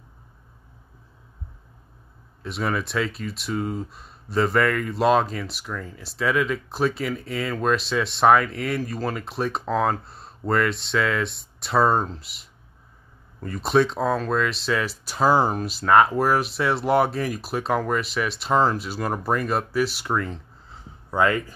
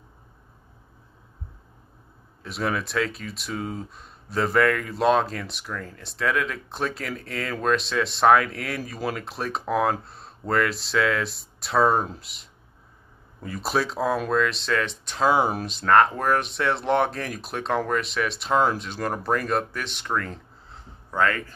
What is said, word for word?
is going to take you to the very login screen. Instead of the clicking in where it says sign in, you want to click on where it says terms. When you click on where it says terms, not where it says login, you click on where it says terms, it's going to bring up this screen, right?